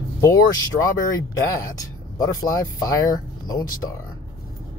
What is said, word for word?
For Strawberry Bat, Butterfly Fire Lone Star.